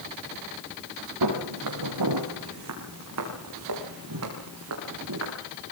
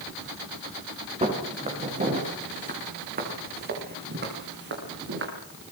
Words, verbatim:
(no speech)